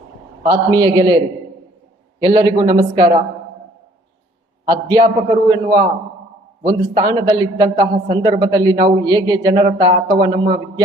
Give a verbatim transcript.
ಆತ್ಮೀಯ ಗೆಳೆಯರು, ಎಲ್ಲರಿಗೂ ನಮಸ್ಕಾರ. ಅಧ್ಯಾಪಕರು ಎನ್ನುವ ಒಂದು ಸ್ಥಾನದಲ್ಲಿದ್ದಂತಹ ಸಂದರ್ಭದಲ್ಲಿ ನಾವು ಹೇಗೆ ಜನರ ಅಥವಾ ನಮ್ಮ ವಿದ್ಯಾ